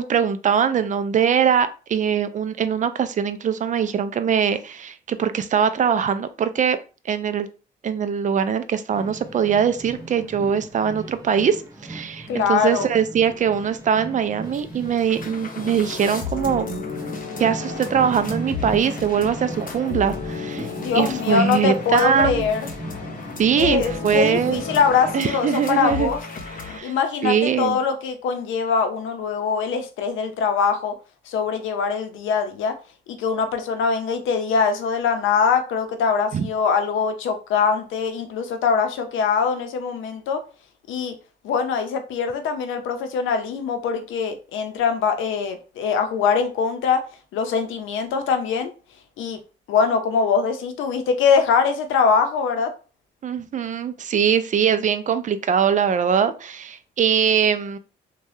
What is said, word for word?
preguntaban en dónde era y un- en una ocasión incluso me dijeron que me que porque estaba trabajando, porque en el en el lugar en el que estaba no se podía decir que yo estaba en otro país. Entonces se Claro. decía que uno estaba en Miami y me, di- me dijeron como, ¿qué hace usted trabajando en mi país? Devuélvase a su jungla. Y Dios mío, no te fue puedo tan, creer. sí, Qué, qué fue, difícil habrá sido eso para vos. Imagínate todo sí, lo que conlleva uno luego, el estrés del trabajo, sobrellevar el día a día y que una persona venga y te diga eso de la nada, creo que te habrá sido algo chocante, incluso te habrá choqueado en ese momento. Y bueno, ahí se pierde también el profesionalismo porque entran va- eh, eh, a jugar en contra los sentimientos también. Y bueno, como vos decís, tuviste que dejar ese trabajo, ¿verdad? ujú, sí, sí, es bien complicado, la verdad. Em,